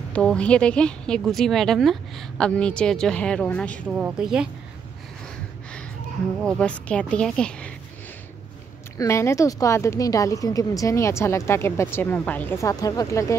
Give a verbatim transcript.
तो ये देखें, ये गुजी मैडम ना अब नीचे जो है रोना शुरू हो गई है। वो बस कहती है कि मैंने तो उसको आदत नहीं डाली क्योंकि मुझे नहीं अच्छा लगता कि बच्चे मोबाइल के साथ हर वक्त लगे